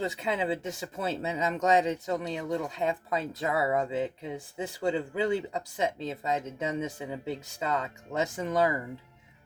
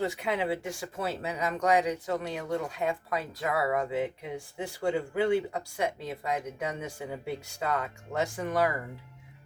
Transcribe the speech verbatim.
was kind of a disappointment. I'm glad it's only a little half pint jar of it, because this would have really upset me if I had done this in a big stock. Lesson learned.